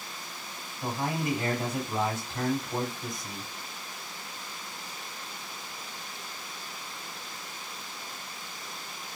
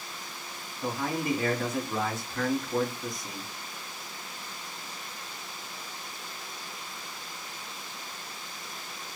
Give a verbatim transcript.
So high in the air does it rise, turn towards the sea.